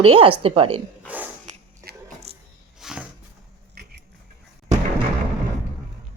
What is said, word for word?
করে আসতে পারেন।